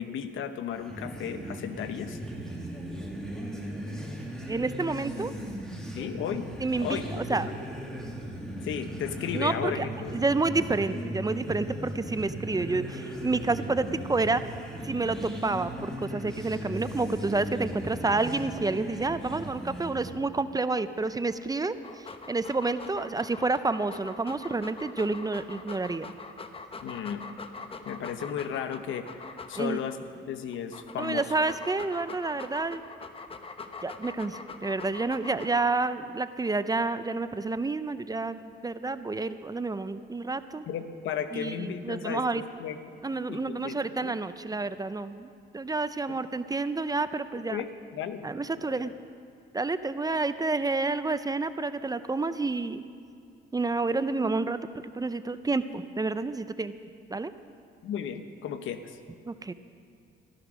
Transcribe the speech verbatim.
invita a tomar un café, ¿aceptarías? ¿En este momento? Sí, hoy. Sí, me invita, hoy. O sea... Sí, te escribe no, ahora. Ya es muy diferente, ya es muy diferente porque si me escribe, yo, mi caso hipotético era si me lo topaba por cosas X en el camino, como que tú sabes que te encuentras a alguien y si alguien dice, ah, vamos a tomar un café, uno es muy complejo ahí, pero si me escribe en este momento, así fuera famoso, no famoso, realmente yo lo ignor- ignoraría. Mm, me parece muy raro que solo mm. decides famoso. No, ya sabes qué, Eduardo, la verdad... Ya me cansé, de verdad, ya, no, ya, ya la actividad ya, ya no me parece la misma, yo ya, de verdad, voy a ir donde mi mamá un, un rato. ¿Para qué me invitas? Nos vemos, ahorita, no, nos vemos ahorita en la noche, la verdad, no. Yo ya decía, amor, te entiendo, ya, pero pues ya, ya me saturé. Dale, te voy a, ahí te dejé algo de cena para que te la comas y, y nada, voy a ir donde mi mamá un rato porque pues necesito tiempo, de verdad necesito tiempo, ¿vale? Muy bien, como quieras. Ok.